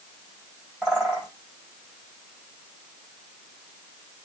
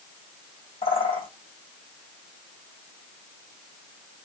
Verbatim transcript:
(no speech)